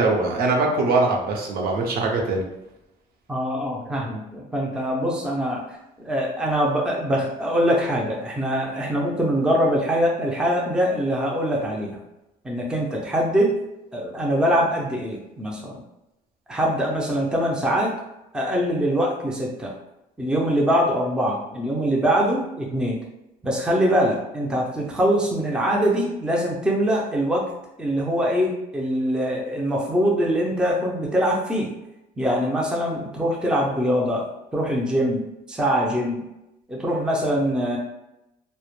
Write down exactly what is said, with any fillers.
انا باكل والعب بس ما بعملش حاجه تاني. اه اه فاهمك. فانت بص، انا آه، انا ب- بخ- اقول لك حاجه. احنا احنا ممكن نجرب الحاجه الحاجه اللي هقول لك عليها، انك انت تحدد آه، انا بلعب قد ايه مثلا. هبدا مثلا ثماني ساعات، اقلل الوقت لستة. اليوم اللي بعده أربعة، اليوم اللي بعده اتنين. بس خلي بالك، انت هتتخلص من العادة دي، لازم تملى الوقت اللي هو ايه ال- المفروض اللي انت كنت بتلعب فيه. يعني مثلا تروح تلعب رياضة، تروح الجيم ساعة جيم، تروح مثلا